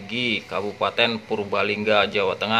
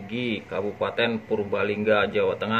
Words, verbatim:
Kabupaten Purbalingga, Jawa Tengah.